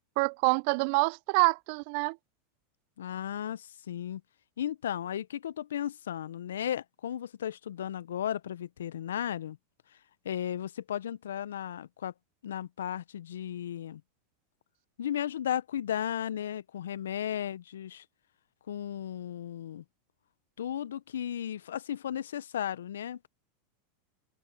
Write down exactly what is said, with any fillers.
por conta dos maus tratos, né? Ah, sim. Então, aí o que que eu estou pensando, né? Como você está estudando agora para veterinário, eh, você pode entrar na, com a- na parte de, de me ajudar a cuidar, né? Com remédios, com tudo que, assim, for necessário, né?